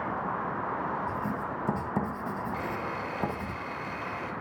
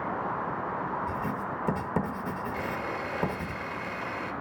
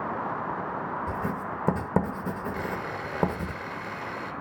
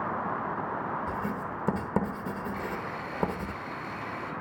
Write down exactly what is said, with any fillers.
(no speech)